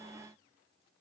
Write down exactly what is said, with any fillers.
(no speech)